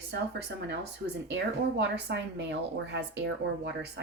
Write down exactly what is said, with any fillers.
yourself or someone else who is an air or water sign male or has air or water sign